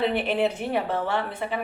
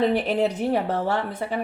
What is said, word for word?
adanya energinya bahwa misalkan